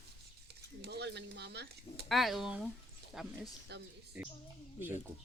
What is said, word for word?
Bawal man ni mama. Ah, oo. Tamis. Tamis.